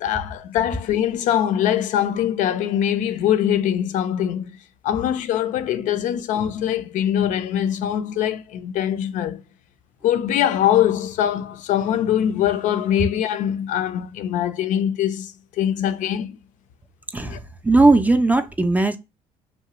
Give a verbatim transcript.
That, that faint sound, like something tapping, maybe wood hitting something. I'm not sure, but it doesn't sound like wind or enemy. It sounds like intentional. Could be a house, some someone doing work, or maybe I'm I'm imagining these things again. No, you're not imagining.